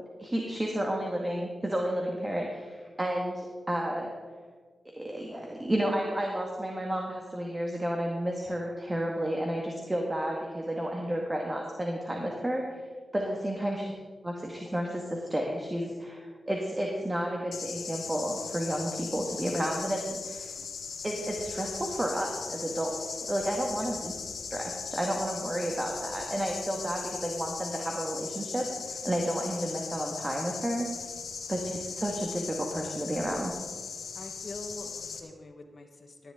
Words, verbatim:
he she's her only living his only living parent, and, uh, eh, you know, I I lost my my mom passed away years ago, and I miss her terribly, and I just feel bad because I don't want him to regret not spending time with her, but at the same time, she's toxic, she's narcissistic, and she's it's it's not a good example for young people to be around, and it's it's it's stressful for us as adults. Like, I don't wanna be stressed, I don't wanna worry about that, and I feel bad because I want them to have a relationship, and I don't want him to miss out on time with her, but she's such a difficult person to be around. I feel the same way with my sister.